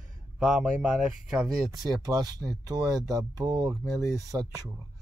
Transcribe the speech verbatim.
Vamo ima nekakav ve ce plašni, to je da Bog mili sačuva.